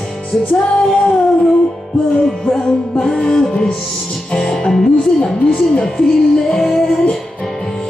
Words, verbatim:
So tired rope around my wrist. I'm losing, I'm losing the feeling.